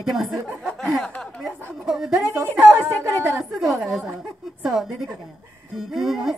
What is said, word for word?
てます。皆さんもどれ右直してくれたらすぐ分かるさ。そう出てくるから。ギグマス